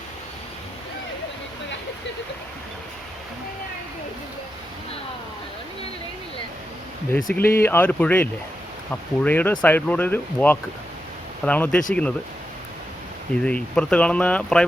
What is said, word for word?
Basically ആ ഒരു പുഴയില്ലേ, ആ പുഴയുടെ സൈഡിലൂടെ ഒരു വാക്ക്, അതാണ് ഉദ്ദേശിക്കുന്നത്. ഇത് ഇപ്പുറത്ത് കാണുന്ന പ്രൈവറ്റ്